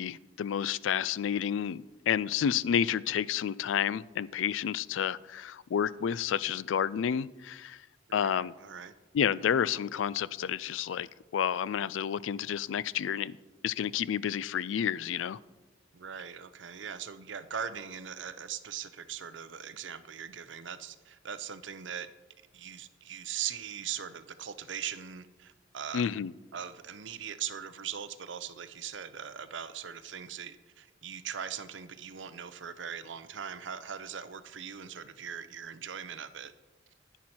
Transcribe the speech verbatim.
the most fascinating. And since nature takes some time and patience to work with, such as gardening, um, All right. you know, there are some concepts that it's just like, well, I'm gonna have to look into this next year, and it, it's gonna keep me busy for years. You know? Right. Okay. Yeah. So yeah, gardening in a, a specific sort of example you're giving, that's that's something that you you see sort of the cultivation uh, Hmm. of immediate sort of results, but also like you said uh, about sort of things that you try something but you won't know for a very long time. How how does that work for you and sort of your your enjoyment of it?